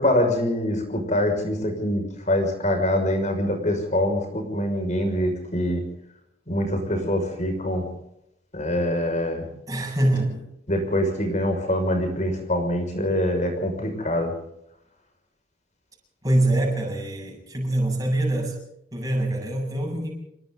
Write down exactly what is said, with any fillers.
Para de escutar artista que, que faz cagada aí na vida pessoal, não escuto mais ninguém do jeito que muitas pessoas ficam é, depois que ganham fama ali, principalmente, é, é complicado. Pois é, cara, e, tipo, eu não sabia dessa. Tu vê, né, cara? Eu, eu